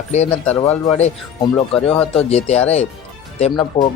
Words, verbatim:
લાકડી અને તરવાલ વડે હુમલો કર્યો હતો, જે ત્યારે તેમના